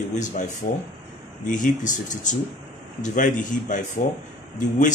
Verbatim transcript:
the waist by four, the hip is fifty-two, divide the hip by four, the waist